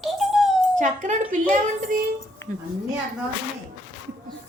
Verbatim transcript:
చక్కర పిల్ల ఏమంటది అన్నీ అర్థమవుతున్నాయి.